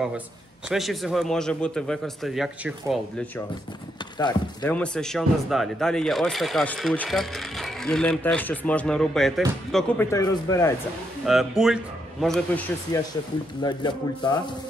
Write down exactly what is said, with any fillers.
чогось. Швидше всього може бути використаний як чехол для чогось. Так, дивимося, що в нас далі. Далі є ось така штучка, і ним теж щось можна робити. Хто купить, той розбереться. Е, пульт, може тут щось є ще пульт для пульта.